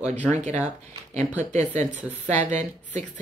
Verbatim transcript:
or drink it up and put this into seven, sixteen